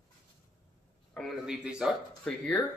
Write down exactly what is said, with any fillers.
I'm going to leave these up for here.